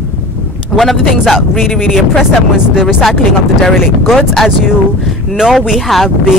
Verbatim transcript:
one of the things that really really impressed them was the recycling of the derelict goods. As you know, we have been